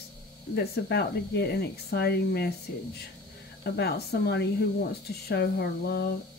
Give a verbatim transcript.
that's about to get an exciting message about somebody who wants to show her love